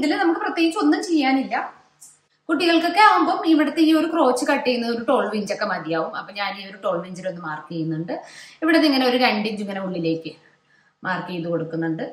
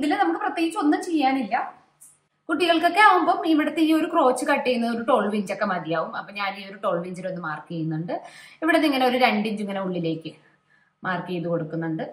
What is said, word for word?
ഇതിൽ നമുക്ക് പ്രത്യേകിച്ച് ഒന്നും ചെയ്യാനില്ല. കുട്ടികൾക്കൊക്കെ ആവുമ്പം ഇവിടുത്തെ ഈ ഒരു ക്രോച്ച് കട്ട് ചെയ്യുന്നത് ഒരു ട്വൽവ് ഇഞ്ചൊക്കെ മതിയാവും. അപ്പൊ ഞാൻ ഈ ഒരു ട്വൽവ് ഇഞ്ചിലൊന്ന് മാർക്ക് ചെയ്യുന്നുണ്ട്. ഇവിടെ നിന്ന് ഇങ്ങനെ ഒരു രണ്ട് ഇഞ്ച് ഇങ്ങനെ ഉള്ളിലേക്ക് മാർക്ക് ചെയ്ത് കൊടുക്കുന്നുണ്ട്.